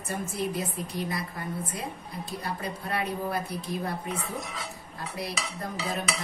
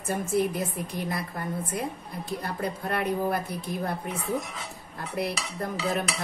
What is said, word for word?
चमची देसी घी नाखवानुं छे। આપણે ફરાળી હોવાથી ઘી વાપરીશું। આપણે એકદમ ગરમ